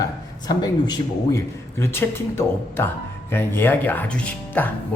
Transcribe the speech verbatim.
삼백육십오 일, 그리고 채팅도 없다, 그러니까 예약이 아주 쉽다. 뭐